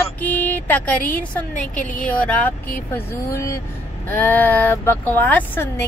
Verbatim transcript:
आपकी तकरीर सुनने के लिए और आपकी फजूल बकवास सुनने